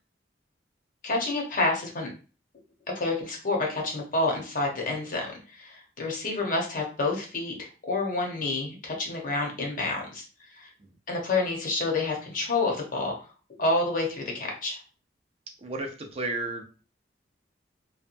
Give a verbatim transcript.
Catching a pass is when a player can score by catching the ball inside the end zone. The receiver must have both feet or one knee touching the ground inbounds, and the player needs to show they have control of the ball all the way through the catch. What if the player